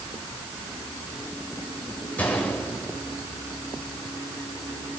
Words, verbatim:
(no speech)